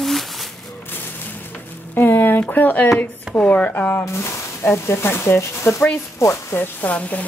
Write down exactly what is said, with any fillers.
And quail eggs for um, a different dish, the braised pork dish that I'm going to